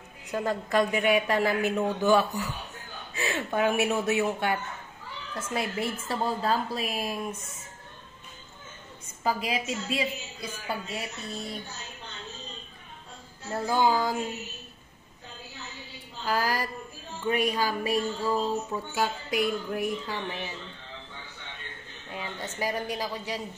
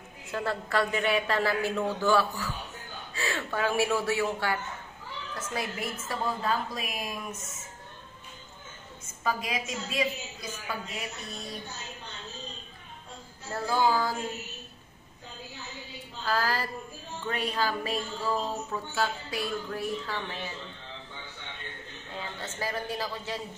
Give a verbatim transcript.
So, nagkaldereta na minudo ako. Parang minudo yung cut. Tapos may vegetable dumplings. Spaghetti beef. Spaghetti. Melon. At graham mango. Fruit cocktail graham. Ayan. Ayan. Tapos meron din ako dyan